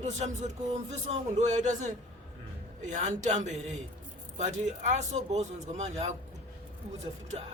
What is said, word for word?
toshamiswa ko mfisi wangu ndo yaita se yanitambere but aso bozonzwa manje akudza futa